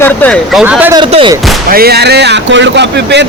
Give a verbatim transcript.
करतोय भाऊ, तू काय करतोय भाई? अरे कोल्ड कॉफी पे,